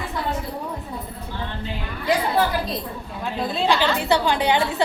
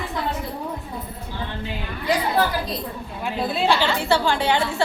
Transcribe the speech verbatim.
Yes,